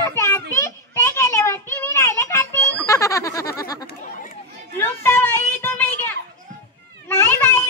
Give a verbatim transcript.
ते गेल्यावरती मी राहिले खाती. लुप्ताबाई तुम्ही घ्या. नाही बाई